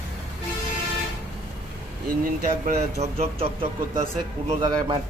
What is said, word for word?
ইঞ্জিনটা একবারে ঝকঝক চকচক করতেছে, কোনো জায়গায়